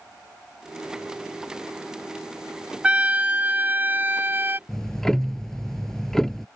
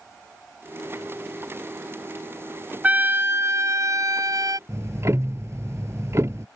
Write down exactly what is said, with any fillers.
(no speech)